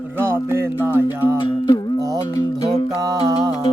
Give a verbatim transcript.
রবে না আর অন্ধকার।